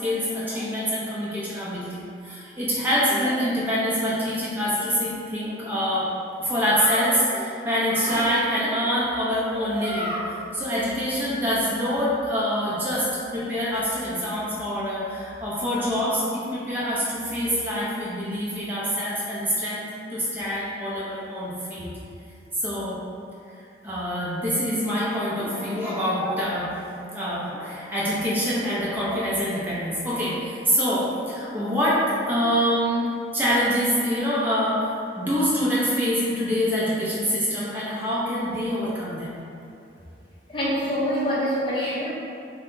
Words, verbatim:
skills, achievements, and communication ability. It helps build independence by teaching us to see, think uh, for ourselves, manage time, and earn our own living. So education does not uh, just prepare us to exams or uh, uh, for jobs. It prepares us to face life with belief in ourselves and the strength to stand on our own feet. So uh, this is my point of view about uh, uh, education and the confidence and independence. Okay, so what um, challenges you know uh, do students face in today's education system, and how can they overcome them? Thank you so much for this question.